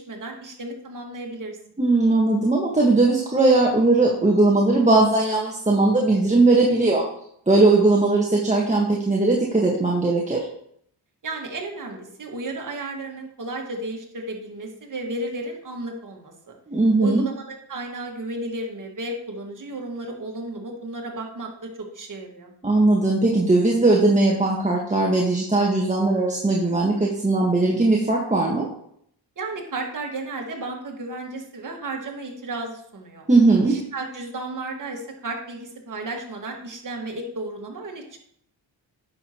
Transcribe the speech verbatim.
düşmeden işlemi tamamlayabilirsin. Hımm, anladım ama tabii döviz kuru ayarları uygulamaları bazen yanlış zamanda bildirim verebiliyor. Böyle uygulamaları seçerken peki nelere dikkat etmem gerekir? Yani en önemlisi uyarı ayarlarının kolayca değiştirilebilmesi ve verilerin anlık olması. I hı. Uygulamanın kaynağı güvenilir mi ve kullanıcı yorumları olumlu mu, bunlara bakmak da çok işe yarıyor. Anladım. Peki dövizle ödeme yapan kartlar ve dijital cüzdanlar arasında güvenlik açısından belirgin bir fark var mı? Yani kartlar genelde banka güvencesi ve harcama itirazı sunuyor. Hı hı. Dijital cüzdanlarda ise kart bilgisi paylaşmadan işlem ve ek doğrulama öne çıkıyor.